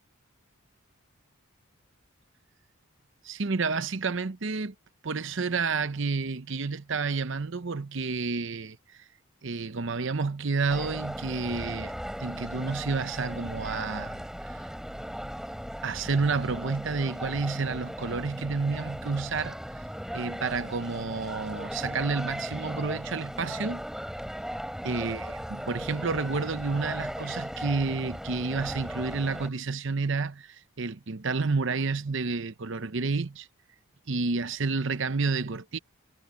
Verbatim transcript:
Sí, mira, básicamente por eso era que, que yo te estaba llamando, porque eh, como habíamos quedado en que, en que tú nos ibas a como a, a hacer una propuesta de cuáles eran los colores que tendríamos que usar eh, para como sacarle el máximo provecho al espacio. Eh, por ejemplo, recuerdo que una de las cosas que, que ibas a incluir en la cotización era el pintar las murallas de color grey y hacer el recambio de cortina.